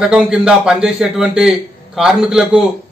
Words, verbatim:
పథకం కింద పనిచేసేటువంటి కార్మికులకు